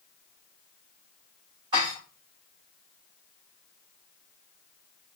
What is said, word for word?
(no speech)